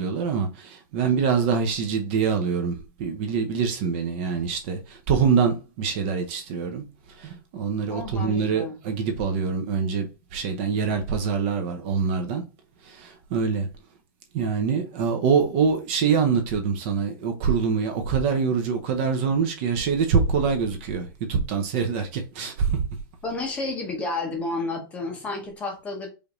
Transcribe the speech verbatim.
diyorlar ama ben biraz daha işi ciddiye alıyorum. Bilir, bilirsin beni yani işte tohumdan bir şeyler yetiştiriyorum. Onları oh, o tohumları harika. Gidip alıyorum. Önce şeyden yerel pazarlar var onlardan. Öyle. Yani o o şeyi anlatıyordum sana. O kurulumu ya o kadar yorucu, o kadar zormuş ki ya şeyde çok kolay gözüküyor YouTube'dan seyrederken. Bana şey gibi geldi bu anlattığın. Sanki tahtalı